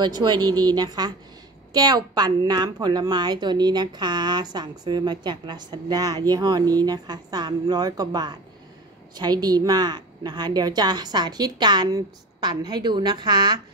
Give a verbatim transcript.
ตัวช่วยดีๆนะคะแก้วปั่นน้ำผลไม้ตัวนี้นะคะสั่งซื้อมาจาก ลาซาด้า ยี่ห้อนี้นะคะสามร้อยกว่าบาทใช้ดีมากนะคะเดี๋ยวจะสาธิตการปั่นให้ดูนะคะ